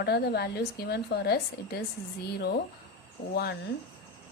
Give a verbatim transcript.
What are the values given for us? It is zero, one,